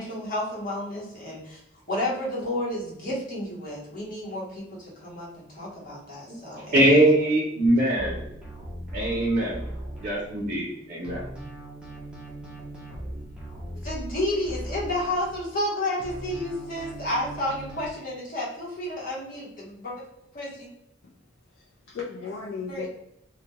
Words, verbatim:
mental health and wellness and whatever the Lord is gifting you with, we need more people to come up and talk about that. So amen. Amen. Yes, indeed. Amen. Didi is in the house. I'm so glad to see you, sis. I saw your question in the chat. Feel free to unmute the Prissy. Good morning. Good,